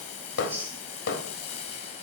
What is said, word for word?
(no speech)